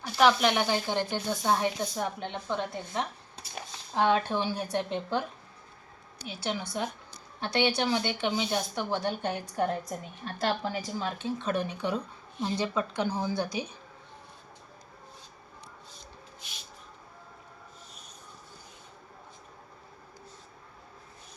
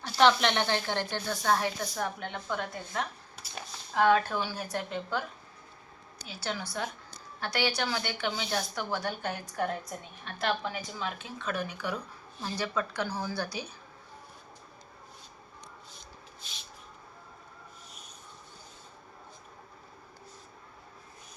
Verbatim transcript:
आता आपल्याला काय करायचं आहे, जसं आहे तसं आपल्याला परत एकदा ठेवून घ्यायचा आहे पेपर याच्यानुसार. आता याच्यामध्ये कमी जास्त बदल काहीच करायचं नाही. आता आपण याची मार्किंग खडूने करू म्हणजे पटकन होऊन जाते.